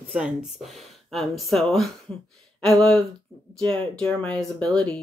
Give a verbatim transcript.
sense. Um, so I love Je- Jeremiah's ability